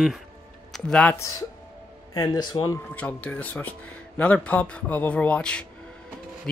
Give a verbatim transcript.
That and this one, which I'll do this first. Another pup of Overwatch.